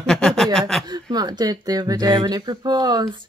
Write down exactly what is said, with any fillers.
Yeah, Matt did the other day when he proposed.